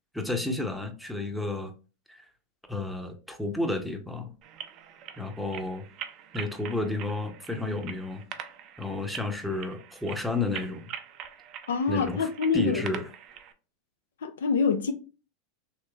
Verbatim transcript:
就在新西兰去了一个呃徒步的地方，然后那个徒步的地方非常有名，然后像是火山的那种那哦，种它它那个地质。它它没有进